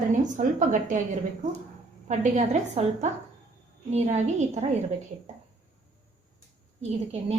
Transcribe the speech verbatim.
ನೀವು ಸ್ವಲ್ಪ ಗಟ್ಟಿಯಾಗಿರಬೇಕು, ಪಡ್ಡಿಗಾದರೆ ಸ್ವಲ್ಪ ನೀರಾಗಿ ಈ ಥರ ಇರಬೇಕು ಹಿಟ್ಟು. ಈಗ ಇದಕ್ಕೆ ಎಣ್ಣೆ